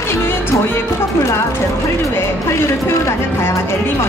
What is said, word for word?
저희의 코카콜라 제로 한류에 한류를 표현하는 다양한 엘리먼